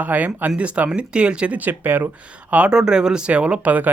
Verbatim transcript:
సహాయం అందిస్తామని తేల్చేది చెప్పారు. ఆటో డ్రైవర్ల సేవలో పథకాలు